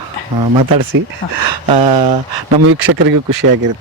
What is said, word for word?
ಮಾತಾಡಿಸಿ ನಮ್ಮ ವೀಕ್ಷಕರಿಗೂ ಖುಷಿಯಾಗಿರುತ್ತೆ.